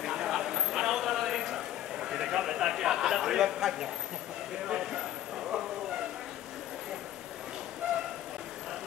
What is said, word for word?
Ahora otra a la derecha. Tiene cable, está aquí. Arriba España.